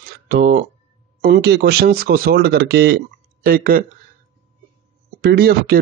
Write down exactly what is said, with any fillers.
तो उनके क्वेश्चंस को सोल्व करके एक पीडीएफ के